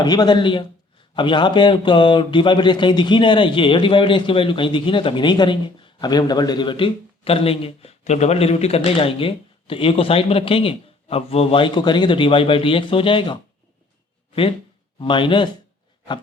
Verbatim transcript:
अभी बदल लिया। अब यहाँ पे D Y by D x कहीं दिख ही नहीं रहा है, ये है D Y by D x की वैल्यू, कहीं दिखी नहीं, तभी नहीं करेंगे। अभी हम डबल डेरिवेटिव कर लेंगे। तो जब डबल डेरिवेटिव करने जाएंगे तो ए को साइड में रखेंगे, अब वो वाई को करेंगे तो D Y by D x हो जाएगा, फिर माइनस, अब